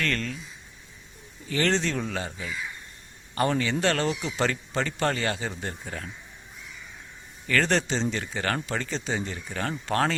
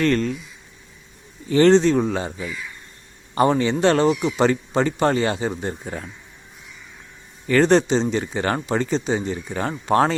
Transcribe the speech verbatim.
எழுதியுள்ளார்கள். அவன் எந்த அளவுக்கு பரி படிப்பாளியாக இருந்திருக்கிறான், எழுத தெரிஞ்சிருக்கிறான், படிக்க தெரிஞ்சிருக்கிறான், பானை